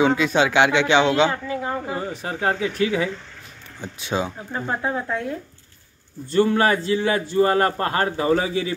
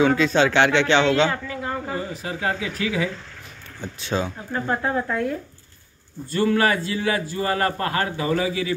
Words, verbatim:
उनकी सरकार का क्या होगा? अपने गांव का सरकार के ठीक है। अच्छा, अपना पता बताइए। जुमला जिला जुआला पहाड़ धौलागिरी।